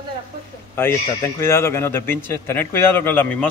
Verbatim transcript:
Ahí está, ten cuidado que no te pinches. Tener cuidado con las mimosas.